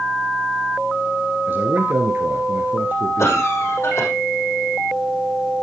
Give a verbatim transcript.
As I went down the drive, my thoughts were busy.